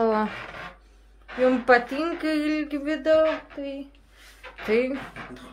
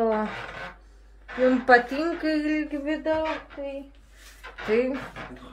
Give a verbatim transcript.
Jums patinka ilgi video, tai, tai